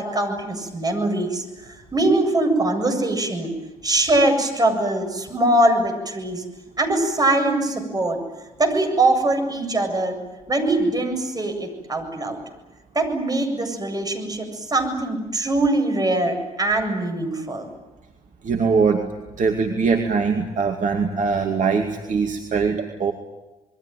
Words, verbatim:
countless memories, meaningful conversation, shared struggle, small victories, and a silent support that we offer each other when we didn't say it out loud, that make this relationship something truly rare and meaningful. You know what? There will be a time uh, when uh, life is felt